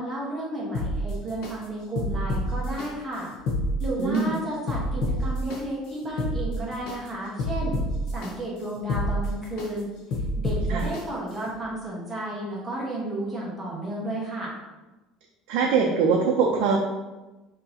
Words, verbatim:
เล่าเรื่องใหม่ๆให้เพื่อนฟังในกลุ่มไลน์ก็ได้ค่ะหรือว่าจะจัดกิจกรรมเล็กๆที่บ้านเองก็ได้นะคะเช่นสังเกตดวงดาวตอนกลางคืนเด็กจะได้ต่อยอดความสนใจแล้วก็เรียนรู้อย่างต่อเนื่องด้วยค่ะถ้าเด็กหรือว่าผู้ปกครอง